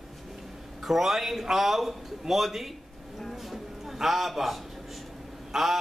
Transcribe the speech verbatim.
Crying out, ماضي أبا.